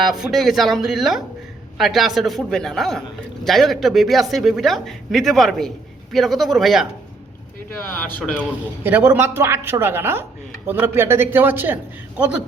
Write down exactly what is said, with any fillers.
ফুটে গেছে আলহামদুলিল্লাহ, আর একটা আছে ওটা ফুটবে না না। যাই হোক একটা বেবি আসছে, বেবিটা নিতে পারবে। পেয়ারা কত পড়বে ভাইয়া? এটা আটশো টাকা বলবো। এটা বড় মাত্র আটশো টাকা না বন্ধুরা, পেয়ারটা দেখতে পাচ্ছেন কত